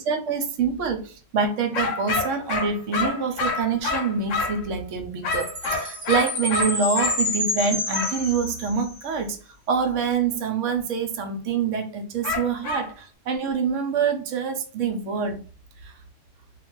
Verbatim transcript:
Step is simple, but that a person or a feeling of a connection makes it like a bigger. Like when you laugh with a friend until your stomach hurts, or when someone says something that touches your heart and you remember just the word